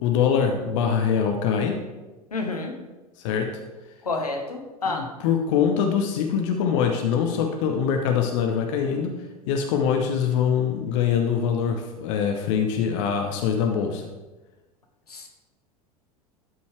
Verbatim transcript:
o dólar barra real cai, Uhum, certo? correto. Ah, Por conta do ciclo de commodity, não só porque o mercado acionário vai caindo e as commodities vão ganhando valor é, frente a ações na bolsa.